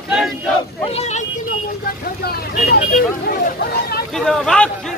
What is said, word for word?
জিন্দাবাদ।